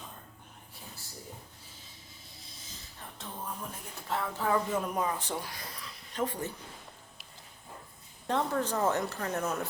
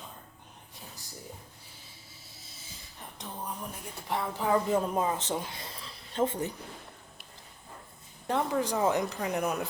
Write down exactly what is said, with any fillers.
I can't see it. Outdoor, I'm gonna get the power. The power will be on tomorrow, so hopefully. Numbers all imprinted on the